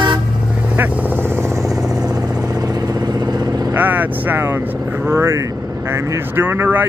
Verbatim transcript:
That sounds great. And he's doing the right